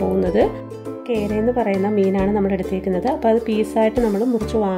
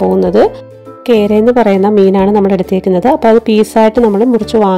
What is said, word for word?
പോകുന്നത് കേര എന്ന് പറയുന്ന മീനാണ് നമ്മൾ എടുത്തേക്കുന്നത്. അപ്പോൾ അത് പീസായിട്ട് നമ്മൾ മുറിച്ച് വാങ്ങി